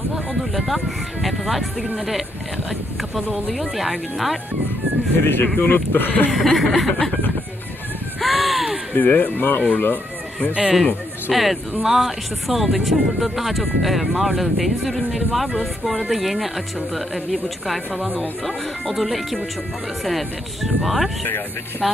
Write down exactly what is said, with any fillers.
Onur'la da e, pazartesi günleri e, kapalı oluyor, diğer günler. Ne diyecekti unuttum. Bir de Maor'la ne? Su mu? Su. Evet, Ma işte su olduğu için burada daha çok e, Maor'la deniz ürünleri var. Burası bu arada yeni açıldı. E, bir buçuk ay falan oldu. Onur'la iki buçuk senedir var. Ben